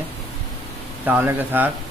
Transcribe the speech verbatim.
चावल के साथ